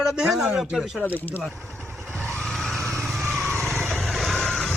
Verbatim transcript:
দেখেন আমি আপনার বিষয়টা দেখুন।